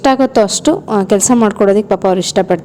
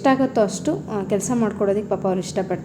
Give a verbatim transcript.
ಇಷ್ಟ ಆಗುತ್ತೋ ಅಷ್ಟು ಕೆಲಸ ಮಾಡ್ಕೊಡೋದಕ್ಕೆ ಪಾಪ ಅವ್ರು ಇಷ್ಟಪಡ್ತಾರೆ.